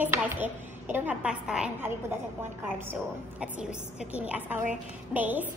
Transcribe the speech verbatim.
slice it. We don't have pasta and Habi Buddha doesn't want carbs, so let's use zucchini as our base.